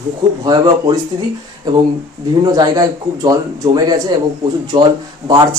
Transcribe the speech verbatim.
খুব ভয়াবহ পরিস্থিতি এবং বিভিন্ন জায়গায় খুব জল জমে গেছে এবং প্রচুর জল বাড়ছে।